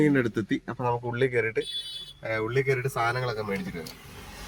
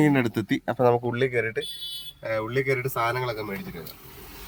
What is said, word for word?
അടുത്തെത്തി. അപ്പം നമുക്ക് ഉള്ളിൽ കയറിയിട്ട് ഉള്ളിൽ കയറിയിട്ട് സാധനങ്ങളൊക്കെ മേടിച്ചിട്ട് വരാം.